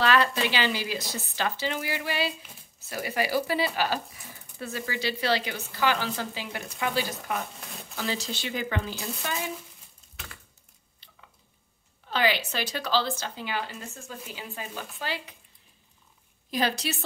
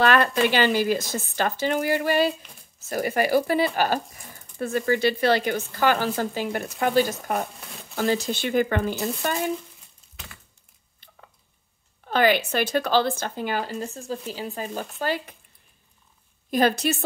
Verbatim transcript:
flat, but again, maybe it's just stuffed in a weird way. So if I open it up, the zipper did feel like it was caught on something, but it's probably just caught on the tissue paper on the inside. All right, so I took all the stuffing out, and this is what the inside looks like. You have two